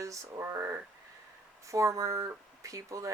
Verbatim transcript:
or former people that